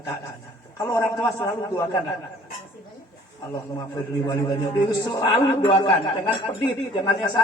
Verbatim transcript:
Kalau orang tua selalu doakan. Allahumma firli wali wali, selalu doakan, jangan pedih, jangan